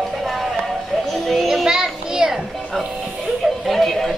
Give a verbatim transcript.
You're back here. Oh, thank you.